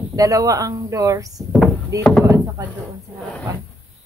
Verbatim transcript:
Dalawa ang doors dito at saka doon sa harapan.